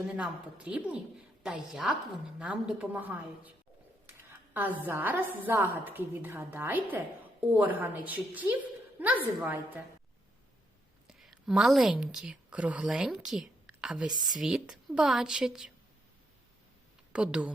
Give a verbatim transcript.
вони нам потрібні та як вони нам допомагають. А зараз загадки відгадайте, органи чуттів називайте. Маленькі, кругленькі, а весь світ бачать. Подумай.